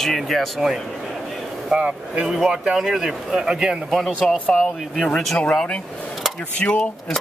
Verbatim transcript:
and gasoline. Uh, as we walk down here, the, uh, again, the bundles all follow the, the original routing. Your fuel is